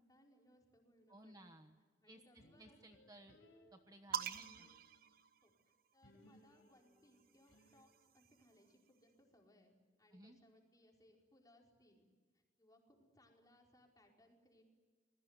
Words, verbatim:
कंटाळलेलं असतं हो ना. पूर्णपणे आणि तेच, तेच, तेच, तेच रविवारचं कल कपडे घालून नाही का? हो. तर मला वन पीस किंवा टॉप्स असे घालायची खूप जास्त सवय आहे आणि हं, हं. त्याच्यावरती असे फुलं असतील किंवा खूप चांगला असा पॅटर्न क्रिएट